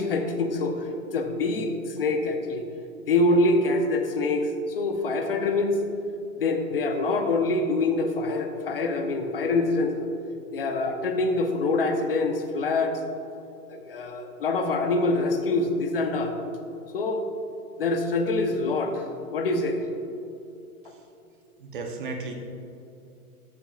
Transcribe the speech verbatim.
I think so. It's a big snake actually. They only catch that snakes. So firefighter means they they are not only doing the fire fire. I mean fire incidents. They are attending the road accidents, floods, like a lot of animal rescues, this and all. So their struggle is a lot. What do you say? Definitely.